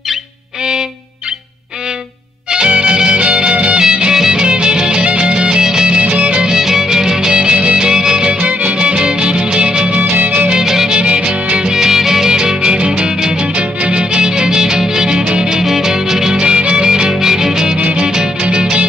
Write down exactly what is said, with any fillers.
(no speech)